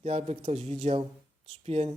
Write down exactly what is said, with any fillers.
Jakby ktoś widział, trzpień